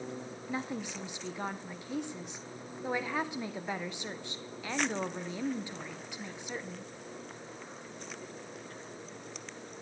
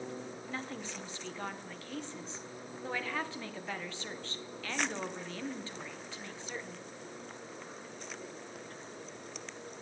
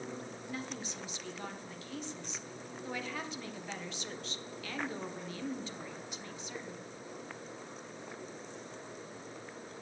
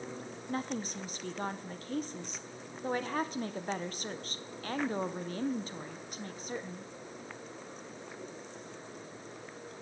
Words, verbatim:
Nothing seems to be gone from the cases, though I'd have to make a better search and go over the inventory to make certain.